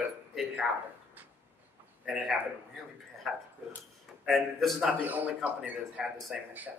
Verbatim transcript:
but it happened. And it happened really bad. And this is not the only company that's had the same